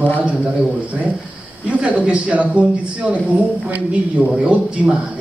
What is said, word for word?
coraggio andare oltre. Io credo che sia la condizione comunque migliore, ottimale